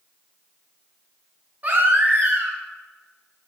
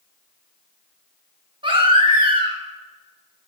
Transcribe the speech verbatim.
(no speech)